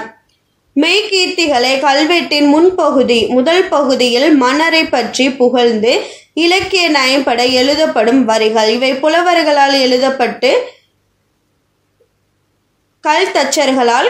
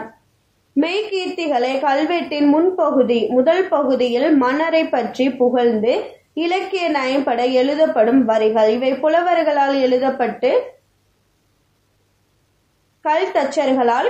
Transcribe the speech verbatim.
மெய்கீர்த்திகளை கல்வெட்டின் முன்பகுதி முதல் பகுதியில் மன்னரை பற்றி புகழ்ந்து இலக்கிய நயப்பட எழுதப்படும் வரிகள். இவை புலவர்களால் எழுதப்பட்டு கல் தச்சர்களால்